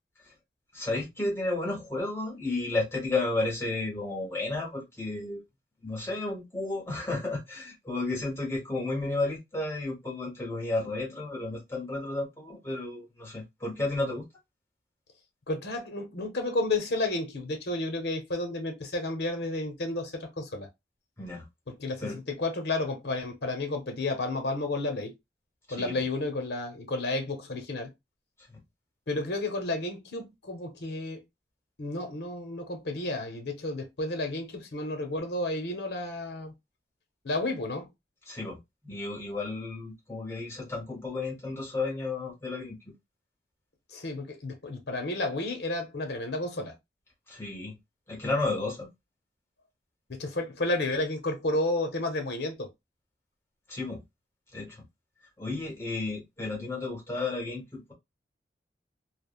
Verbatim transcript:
¿Sabéis que tiene buenos juegos? Y la estética me parece como buena porque, no sé, un cubo. Como que siento que es como muy minimalista y un poco entre comillas retro, pero no es tan retro tampoco, pero no sé. ¿Por qué a ti no te gusta? Encontraba que nu- nunca me convenció la GameCube. De hecho, yo creo que ahí fue donde me empecé a cambiar desde Nintendo hacia otras consolas. Ya. Porque la Pero, sesenta y cuatro, claro, compa- para mí competía palmo a palmo con la Play. Con la sí, Play po, uno y con la, y con la Xbox original. sí. Pero creo que con la GameCube como que no, no, no competía. Y de hecho, después de la GameCube, si mal no recuerdo, ahí vino la, la Wii, po, ¿no? Sí, po. Y, igual como que ahí se estancó un poco Nintendo esos años de la GameCube. Sí, porque después- para mí la Wii era una tremenda consola. Sí, es que era novedosa. De hecho, fue, fue la primera que incorporó temas de movimiento. Sí, po, de hecho. Oye, eh, pero a ti no te gustaba la GameCube, po?